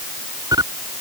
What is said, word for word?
(no speech)